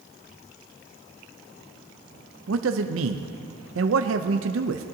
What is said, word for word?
What does it mean? And what have we to do with it?